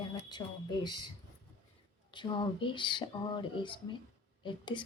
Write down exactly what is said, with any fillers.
चौबीस चौबीस और इसमें इकतीस